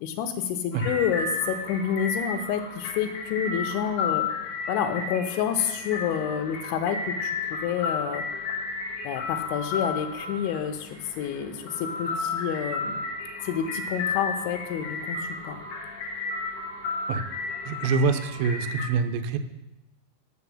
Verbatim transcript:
Et je pense que c'est ces deux, Ouais. heu, c'est cette combinaison, en fait, qui fait que les gens, heu, voilà, ont confiance sur, heu, le travail que tu pourrais, heu, bah, partager à l'écrit, heu, sur ces sur ces petits, hem, c'est des petits contrats, en fait, heu, de consultants. Ouais, je je vois ce que tu ce que tu viens de décrire.